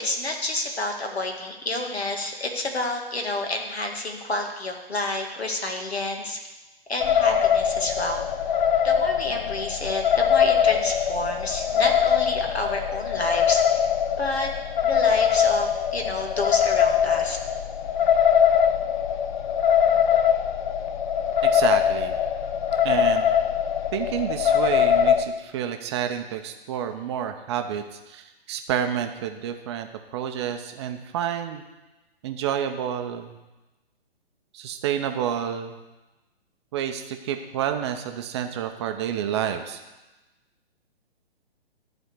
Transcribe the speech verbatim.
It's not just about avoiding illness, it's about, you know, enhancing quality of life, resilience, and happiness as well. The more we embrace it, the more it transforms not only our own lives, but the lives of, you know, those around us. Exactly. And thinking this way makes it feel exciting to explore more habits, experiment with different approaches, and find enjoyable, sustainable ways to keep wellness at the center of our daily lives.